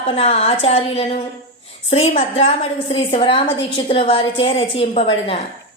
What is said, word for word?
ఆచార్యులను శ్రీ మద్రామడుగు శ్రీ శివరామ దీక్షితుల వారిచే రచయింపబడిన